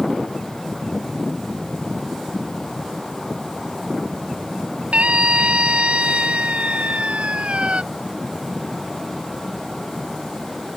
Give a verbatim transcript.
(no speech)